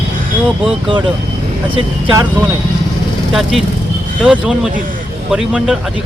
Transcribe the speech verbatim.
अ ब क ड असे चार झोन आहेत. त्यातील ड झोनमधील परिमंडळ अधिकारी